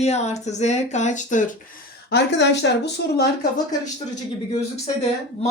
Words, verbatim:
Y artı Z kaçtır? Arkadaşlar bu sorular kafa karıştırıcı gibi gözükse de